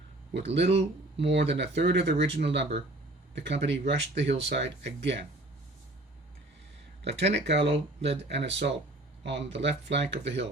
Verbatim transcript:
With little more than a third of the original number, the company rushed the hillside again. Lieutenant Gallo led an assault on the left flank of the hill.